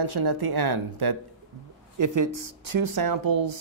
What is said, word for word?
mentioned at the end that if it's two samples